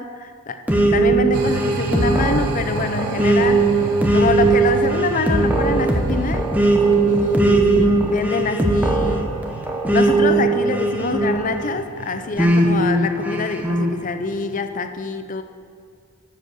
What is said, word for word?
También venden cosas de segunda mano, pero bueno, en general, como lo que lo de segunda mano lo ponen hasta el final, venden así. Nosotros aquí les decimos garnachas, así como a la comida de, no sé, quesadillas, taquitos,